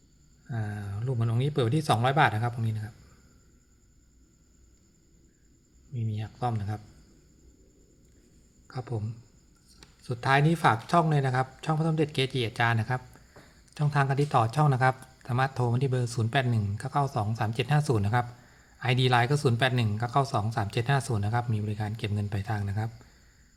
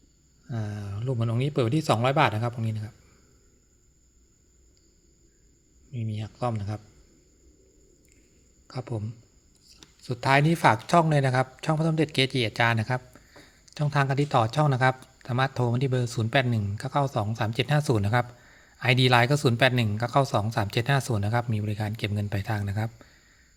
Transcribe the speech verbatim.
รูปเหมือนองค์นี้เปิดที่สองร้อยบาทนะครับตรงนี้นะครับไม่มีหักซ่อมนะครับครับผมสุดท้ายนี้ฝากช่องเลยนะครับช่องพระสมเด็จเกจิอาจารย์นะครับช่องทางการติดต่อช่องนะครับสามารถโทรมาที่เบอร์ศูนย์แปดหนึ่ง เก้า เก้า สอง สาม เจ็ด ห้า ศูนย์นะครับ ไอ ดี ไลน์ ก็ศูนย์แปดหนึ่ง เก้า เก้า สอง สาม เจ็ด ห้า ศูนย์นะครับมีบริการเก็บเงินปลายทางนะครับ